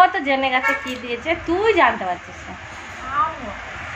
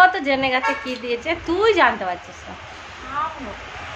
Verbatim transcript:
তো জেনে গেছে কি দিয়েছে, তুই জানতে পারছিস না।